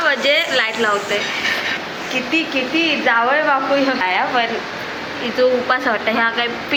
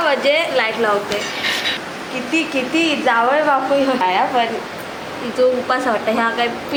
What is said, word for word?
म्हणजे लाईट लावतोय. किती किती जावळ बापू ह्या पण जो उपास वाटतं ह्या काय